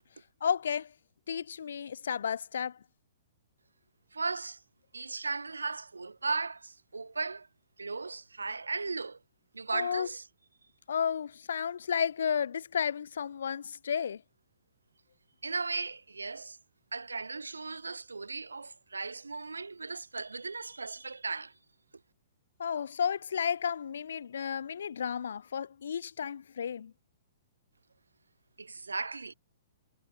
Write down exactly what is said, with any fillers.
Okay, teach me step by step. First, each candle has four parts: open, close, high, and low. You got Oh, this? oh, sounds like uh, describing someone's day. In a way, yes. A candle shows the story of rise movement with a spe- within a specific time. Oh, so it's like a mini, uh, mini drama for each time frame. Exactly.